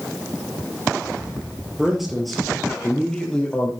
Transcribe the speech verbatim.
For instance, immediately on